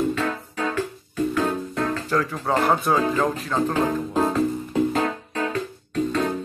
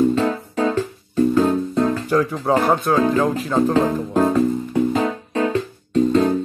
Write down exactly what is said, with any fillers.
Chciałem tu brachać, co ja ci nauczy na to.